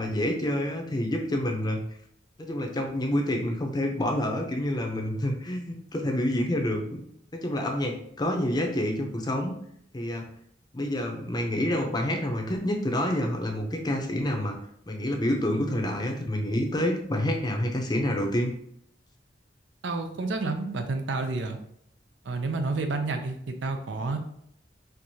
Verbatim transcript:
Mà dễ chơi á thì giúp cho mình, ờ, nói chung là trong những buổi tiệc mình không thể bỏ lỡ, kiểu như là, mình có thể biểu diễn theo được. Nói chung là âm nhạc có nhiều giá trị trong cuộc sống, thì, à, bây giờ mày nghĩ ra một bài hát nào mày thích nhất từ đó giờ, hoặc là một cái ca sĩ nào mà mày nghĩ là biểu tượng của thời đại á, thì mày nghĩ tới bài hát nào hay ca sĩ nào đầu tiên? Tao không chắc lắm, bản thân tao thì ờ, ờ, nếu mà nói về ban nhạc đi thì tao có